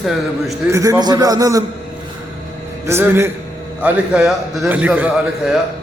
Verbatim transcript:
senede bu işte. Dedemizi bir analım. Dedem, İsmini Ali Kaya. Dedemiz Ali Kaya. Ali Kaya.